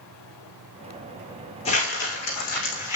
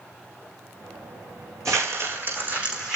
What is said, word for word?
(no speech)